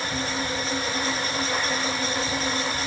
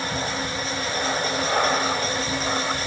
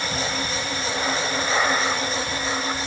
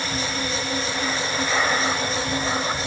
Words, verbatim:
(no speech)